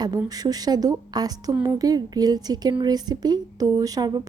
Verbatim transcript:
এবং সুস্বাদু আস্ত মুরগির গ্রিল চিকেন রেসিপি। তো সর্ব